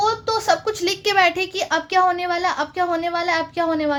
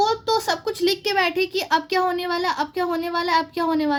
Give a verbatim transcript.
तो सब कुछ लिख के बैठे कि अब क्या होने वाला अब क्या होने वाला अब क्या होने वाला